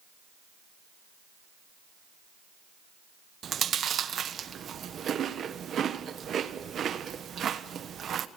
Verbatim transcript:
(no speech)